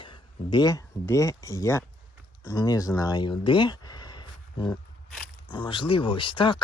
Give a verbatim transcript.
Де, де, я не знаю де. Можливо, ось так.